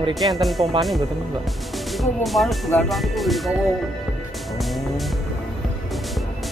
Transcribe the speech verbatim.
Mriki enten pompane mboten, Mbak? Iku pompane bulan waktu iku.